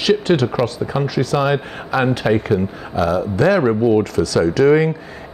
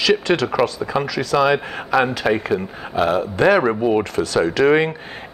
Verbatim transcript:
shipped it across the countryside and taken uh, their reward for so doing